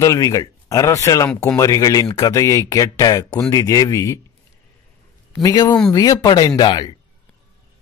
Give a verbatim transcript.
புதல்விகள் அரசலம் குமரிகளின் கதையை கேட்ட குந்தி தேவி மிகவும் வியப்படைந்தாள்.